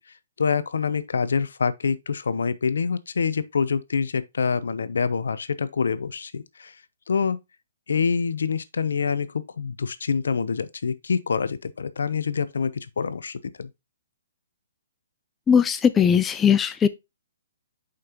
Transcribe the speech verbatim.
তো এখন আমি কাজের ফাঁকে একটু সময় পেলেই হচ্ছে এই যে প্রযুক্তির যে একটা মানে ব্যবহার সেটা করে বসছি। তো এই জিনিসটা নিয়ে আমি খুব, খুব দুশ্চিন্তার মধ্যে যাচ্ছি যে কি করা যেতে পারে? তা নিয়ে যদি আপনি আমাকে কিছু পরামর্শ দিতেন। বুঝতে পেরেছি আসলে